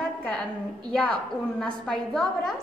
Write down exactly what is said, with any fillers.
que hi ha un espai d'obres